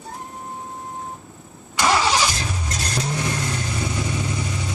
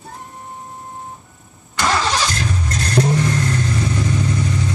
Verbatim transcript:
(no speech)